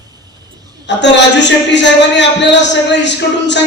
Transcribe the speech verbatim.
आता राजू शेट्टी साहेबांनी आपल्याला सगळं इसकटून सांगितलं.